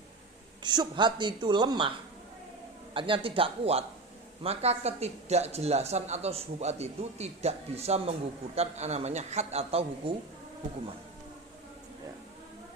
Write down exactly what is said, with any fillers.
syubhat itu lemah, artinya tidak kuat, maka ketidakjelasan atau syubhat itu tidak bisa menggugurkan namanya had atau hukum hukuman.